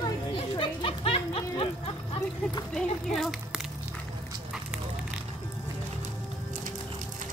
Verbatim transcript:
Thank you.